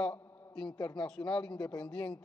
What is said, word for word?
internacional independiente